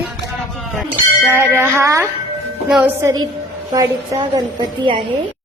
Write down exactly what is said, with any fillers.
तर हा नवसरी वाडीचा गणपती आहे.